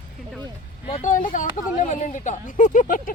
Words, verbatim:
മൊത്തം കാപ്പ് തിന്നാൻ മണ്ണുണ്ട് കേട്ടോ.